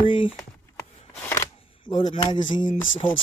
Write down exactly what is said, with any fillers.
Three loaded magazines. It holds